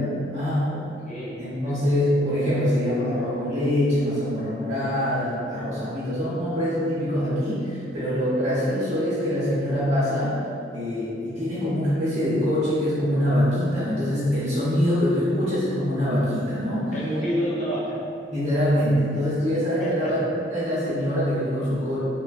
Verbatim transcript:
Ah, okey. entonces, por ejemplo, se llaman arroz con leche, mazamorra morada, arroz zapito, son nombres típicos de aquí, pero lo gracioso es que la señora pasa eh, y tiene como una especie de coche que es como una vaquita, ¿no? Entonces, el sonido que tú escuchas es como una vaquita, ¿no? El mugido de una vaca. Literalmente. Entonces tú ya sabes que es la vaquita, es la señora que viene con su coche